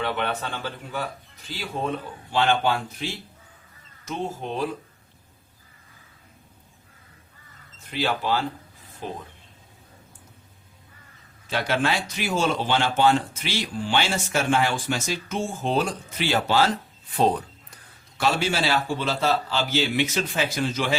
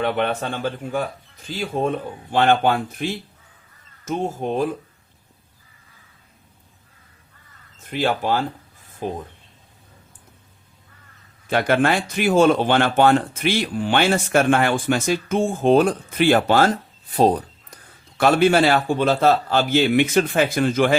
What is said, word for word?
थोड़ा बड़ा सा नंबर लिखूंगा, three whole one upon three, to whole three upon four. क्या करना है, three whole one upon three minus करना है उसमें से to whole three upon four. कल भी मैंने आपको बोला था अब ये मिक्सड फ्रैक्शन जो है